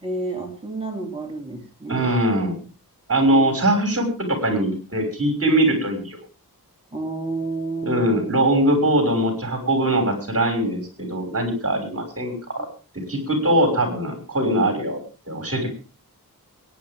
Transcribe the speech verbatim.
えー、あ、そんなのがあるんですうね。ん。あの、サーフショップとかに行って聞いてみるといいよ。あうー、ん、ロングボード持ち運ぶのが辛いんですけど、何かありませんかって聞くと、多分こういうのあるよって教えてくれる。